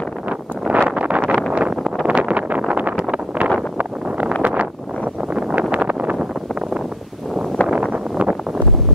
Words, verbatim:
(no speech)